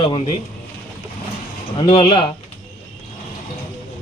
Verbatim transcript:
ఉంది. అందువల్ల